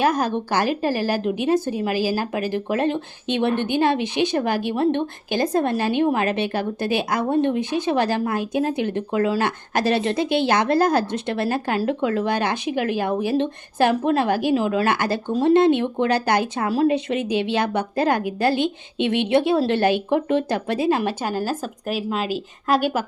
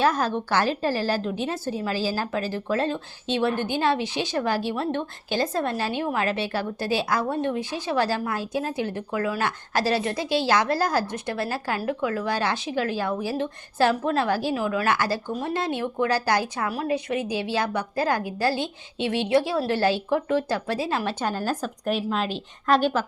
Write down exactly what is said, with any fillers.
ಹಾಗೂ ಕಾಲಿಟ್ಟಲೆಲ್ಲ ದುಡ್ಡಿನ ಸುರಿಮಳೆಯನ್ನು ಪಡೆದುಕೊಳ್ಳಲು ಈ ಒಂದು ದಿನ ವಿಶೇಷವಾಗಿ ಒಂದು ಕೆಲಸವನ್ನು ನೀವು ಮಾಡಬೇಕಾಗುತ್ತದೆ. ಆ ಒಂದು ವಿಶೇಷವಾದ ಮಾಹಿತಿಯನ್ನು ತಿಳಿದುಕೊಳ್ಳೋಣ. ಅದರ ಜೊತೆಗೆ ಯಾವೆಲ್ಲ ಅದೃಷ್ಟವನ್ನು ಕಂಡುಕೊಳ್ಳುವ ರಾಶಿಗಳು ಯಾವುವು ಎಂದು ಸಂಪೂರ್ಣವಾಗಿ ನೋಡೋಣ. ಅದಕ್ಕೂ ಮುನ್ನ ನೀವು ಕೂಡ ತಾಯಿ ಚಾಮುಂಡೇಶ್ವರಿ ದೇವಿಯ ಭಕ್ತರಾಗಿದ್ದಲ್ಲಿ ಈ ವಿಡಿಯೋಗೆ ಒಂದು ಲೈಕ್ ಕೊಟ್ಟು ತಪ್ಪದೇ ನಮ್ಮ ಚಾನಲ್ನ ಸಬ್ಸ್ಕ್ರೈಬ್ ಮಾಡಿ. ಹಾಗೆ